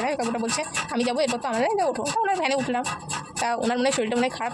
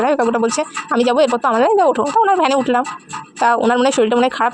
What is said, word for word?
কাকুটা বলছে আমি যাবো, এরপর তো আমাদের ওঠো। তা ওনার ভ্যানে উঠলাম। তা ওনার মনে শরীরটা মনে খারাপ